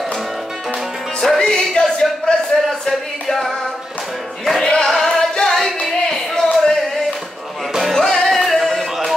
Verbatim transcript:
Sevilla siempre será Sevilla, mientras